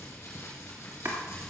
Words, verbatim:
(no speech)